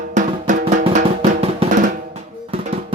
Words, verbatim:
(no speech)